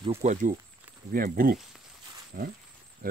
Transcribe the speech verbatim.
Joe Quadjo, ou bien Brou. Hein?